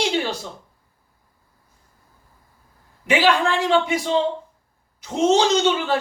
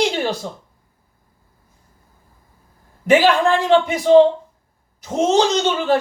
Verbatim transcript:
되었어. 내가 하나님 앞에서 좋은 의도를 가지고